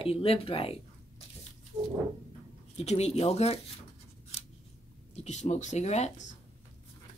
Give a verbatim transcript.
You lived right. Did you eat yogurt? Did you smoke cigarettes?